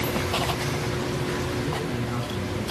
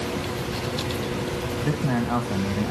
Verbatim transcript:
Rich man out there.